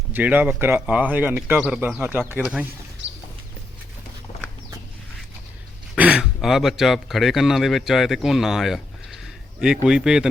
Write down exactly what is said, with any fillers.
ਜਿਹੜਾ ਬੱਕਰਾ ਆ ਹੈਗਾ ਨਿੱਕਾ ਫਿਰਦਾ ਆ ਚੱਕ ਕੇ ਦਿਖਾਈ। ਆ ਬੱਚਾ ਖੜੇ ਕੰਨਾਂ ਦੇ ਵਿੱਚ ਆਇਆ ਤੇ ਘੋਨਾ ਆਇਆ। ਇਹ ਕੋਈ ਭੇਤ